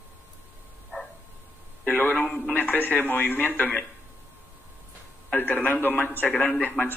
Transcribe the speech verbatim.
Se logra una especie de movimiento en él, alternando manchas grandes, manchas